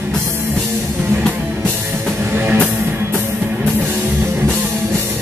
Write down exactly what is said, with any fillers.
(no speech)